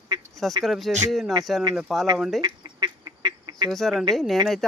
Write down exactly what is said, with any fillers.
Subscribe చేసి నా ఛానల్ని ఫాలో అవ్వండి. చూసారండి, నేనైతే